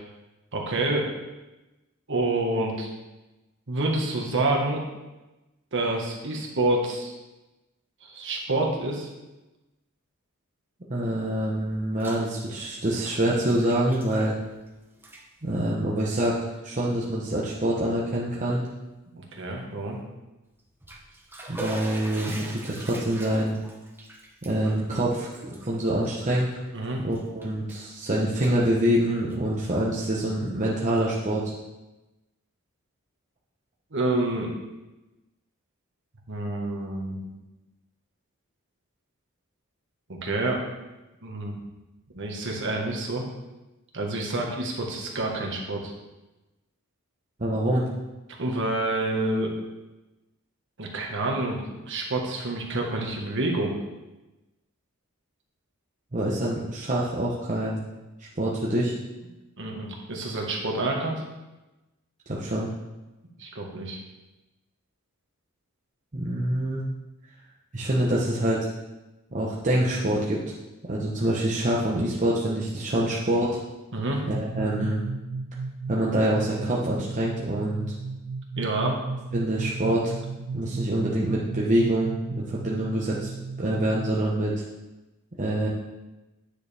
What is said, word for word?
Okay. Und würdest du sagen, dass E-Sports Sport ist? Ähm, ja, das ist, das ist schwer zu sagen, weil, ähm, aber ich sag schon, dass man es als Sport anerkennen kann, Okay, warum? weil man tut ja trotzdem seinen ähm, Kopf und so anstrengen Mhm. und seine Finger bewegen und vor allem ist das so ein mentaler Sport. Ähm, hm, okay. Hm, nee, ich sehe es eher nicht so. Also ich sag, E-Sports ist gar kein Sport. Ja, warum? Weil, ja, keine Ahnung, Sport ist für mich körperliche Bewegung. Aber ist dann Schach auch kein Sport für dich? Mhm. Ist das als Sport anerkannt? Ich glaube schon. Ich glaube nicht. Hm, Ich finde, dass es halt auch Denksport gibt. Also zum Beispiel Schach und E-Sport finde ich schon Sport, Mhm. ähm, weil man da ja auch seinen Kopf anstrengt und Ja, ich finde, Sport muss nicht unbedingt mit Bewegung in Verbindung gesetzt äh, werden, sondern mit äh,